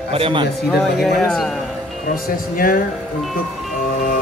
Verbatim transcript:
Pariaman. Sidang bagaimana sih prosesnya untuk uh,